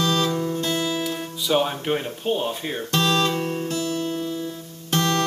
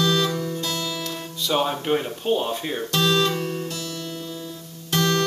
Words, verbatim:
So I'm doing a pull-off here.